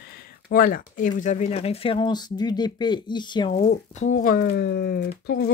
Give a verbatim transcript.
Voilà, et vous avez la référence du D P ici en haut pour, euh, pour vos